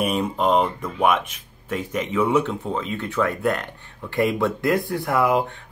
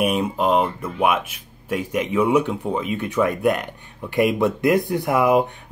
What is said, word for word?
name of the watch face that you're looking for. You could try that. Okay, but this is how